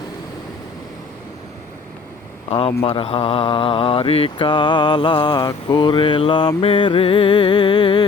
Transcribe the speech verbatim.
আমার হারি কালা করেলা মেরে